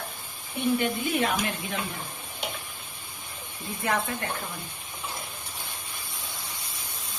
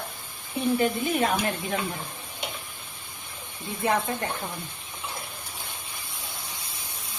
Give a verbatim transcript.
তিনটে দিলি আমের বিরাম ধরে ভিজে আছে দেখাবেন।